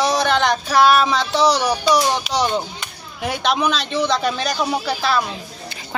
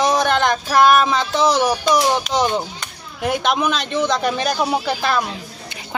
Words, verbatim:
Ahora la cama, todo, todo, todo. Necesitamos una ayuda, que mire cómo que estamos.